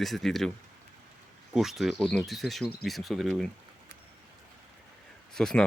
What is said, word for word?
десять літрів. Коштує одну тисячу вісімсот гривень. Сосна